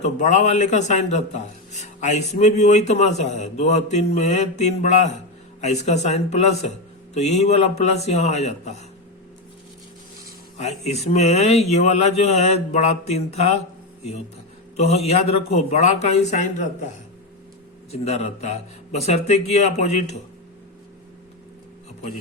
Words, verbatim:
तो बड़ा वाले का साइन रहता है। इसमें भी वही तमाशा है, दो और तीन में है, तीन बड़ा है, इसका साइन प्लस है तो यही वाला प्लस यहाँ आ जाता है। इसमें ये वाला जो है बड़ा तीन था ये होता, तो याद रखो बड़ा का ही साइन रहता है, जिंदा रहता है, बशर्ते कि अपोजिट हो।